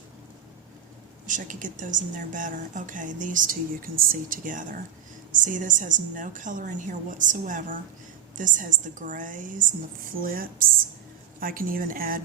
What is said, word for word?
Wish I could get those in there better. Okay, these two you can see together. See, this has no color in here whatsoever. This has the grays and the flips. I can even add